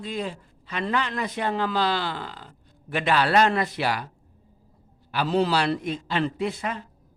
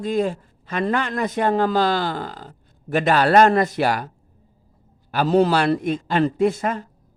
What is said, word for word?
hana na siya nga magadala na siya, amo man antes ha,